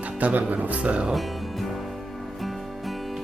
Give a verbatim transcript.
답답한 건 없어요.